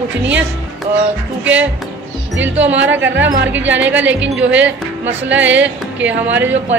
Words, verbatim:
कुछ नहीं है, क्योंकि दिल तो हमारा कर रहा है मार्केट जाने का, लेकिन जो है मसला है कि हमारे जो